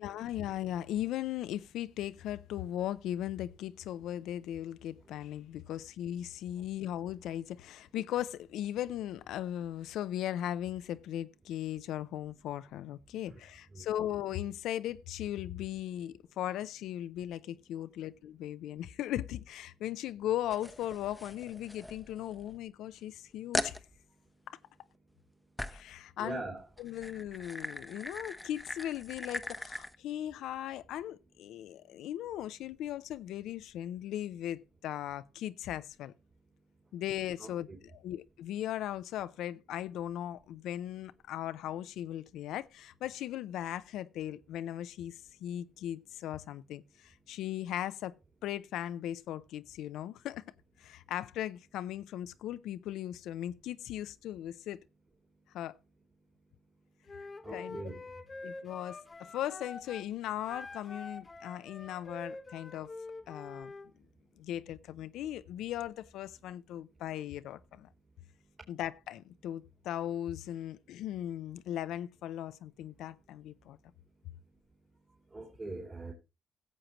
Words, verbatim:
Yeah, yeah, yeah. Even if we take her to walk, even the kids over there, they will get panic because he see how giant. Because even uh, so, we are having separate cage or home for her. Okay, so inside it, she will be for us. She will be like a cute little baby and everything. When she go out for walk, only you'll be getting to know. Oh my God, she's huge. And Yeah. will you know kids will be like hey hi and eh, you know she'll be also very friendly with uh, kids as well they so Okay. th- we are also afraid. I don't know when or how she will react, but she will wag her tail whenever she see kids or something. She has a separate fan base for kids, you know. After coming from school, people used to I mean kids used to visit her kind of. Okay. It was the first time so in our community uh, in our kind of uh, gated community we are the first one to buy Rottweiler that time two thousand eleven twelve or something that time we bought up. Okay. And